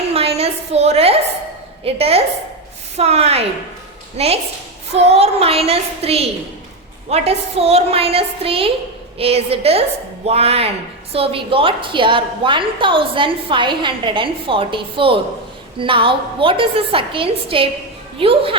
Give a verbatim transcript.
minus four is, it is five. Next, four minus three. What is four minus three? Yes, it is one. So we got here one thousand five hundred forty-four. Now, what is the second step? You